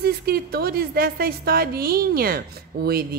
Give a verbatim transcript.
escritores dessa historinha, o Eli